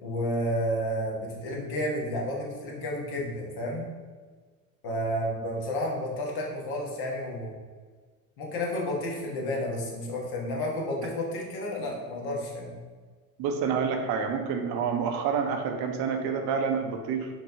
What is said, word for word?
وبتتقلب جامد، يعني بطني بتتقلب جامد جدا، فاهم؟ فبصراحة بطلت اكله خالص يعني. وممكن اكل بطيخ في اللبانة بس مش اكتر، انما اكل بطيخ بطيخ كده لا، ما اقدرش يعني. بص انا هقول لك حاجه، ممكن هو مؤخرا اخر كام سنه كده فعلا البطيخ